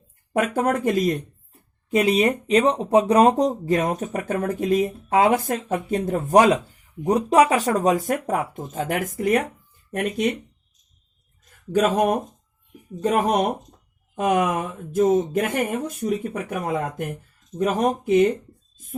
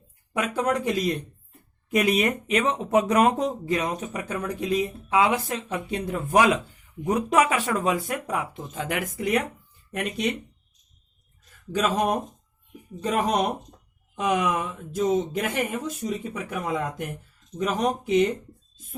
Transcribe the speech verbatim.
परिक्रमण के लिए के लिए एवं उपग्रहों को ग्रहों के परिक्रमण के लिए आवश्यक अकेंद्र बल गुरुत्वाकर्षण बल से प्राप्त होता है। That is clear. यानी कि ग्रहों ग्रहों जो ग्रह हैं वो सूर्य की परिक्रमा लगाते हैं, ग्रहों के